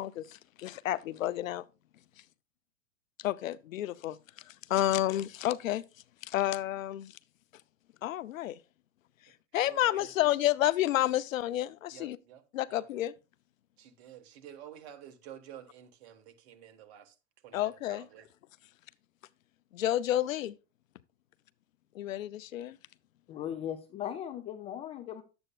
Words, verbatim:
because this app be bugging out. Okay, beautiful. Um, okay. Um, all right. Hey, Mama Sonia. Love you, Mama Sonia. I see you Yep, yep. snuck up here. She did. She did. All we have is JoJo and In Kim. They came in the last twenty minutes Okay. probably. JoJo Lee, you ready to share? Well, yes, ma'am. Good morning. Good